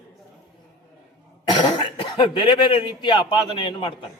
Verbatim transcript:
ಬೇರೆ ಬೇರೆ ರೀತಿಯ ಆಪಾದನೆಯನ್ನು ಮಾಡ್ತಾರೆ.